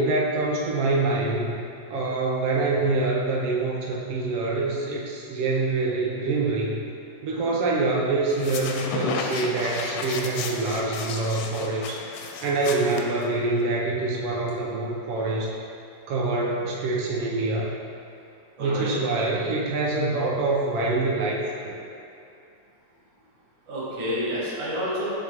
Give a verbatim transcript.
that comes to my mind uh, when I hear the name of Chhattisgarh. It's, it's genuinely dreamy because I always hear people say that state has a large number of forests, and I remember reading that it is one of the more forest covered states in India, which is why it has a lot of wildlife too. Okay, yes, I also